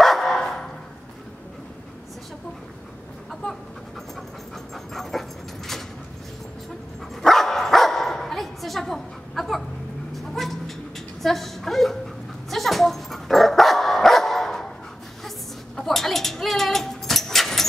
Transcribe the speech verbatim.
Sasha po. Apo. Alay, Sasha po. Apo. Apo. Sash. Alay. Sasha po. Apo. Alay. Alay, alay, alay.